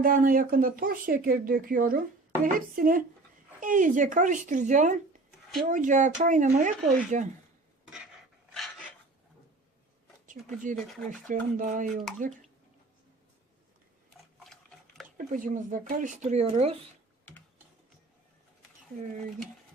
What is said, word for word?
Daha yakında toz şeker döküyorum ve hepsini iyice karıştıracağım ve ocağa kaynamaya koyacağım. Çırpıcıyla karıştıralım, daha iyi olacak. Çırpıcımızla karıştırıyoruz. Şöyle.